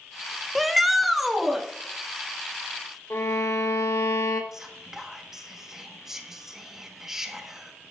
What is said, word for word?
No! Sometimes the things you see in the shadows